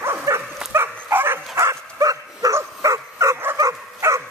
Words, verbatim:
(no speech)